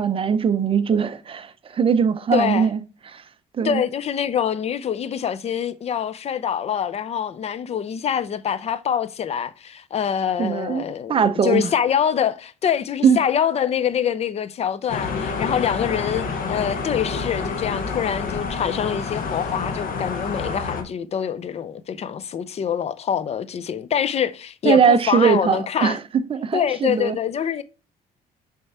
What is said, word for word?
男主女主的那种画对。面。对，对，就是那种女主一不小心要摔倒了，然后男主一下子把她抱起来，是的，呃，大走。就是下腰的，对，就是下腰的那个那个那个桥段，然后两个人呃对视，就这样突然就产生了一些火花，就感觉每一个韩剧都有这种非常俗气又老套的剧情，但是也不大概吃妨碍我们这套。看。对是的。对对对，就是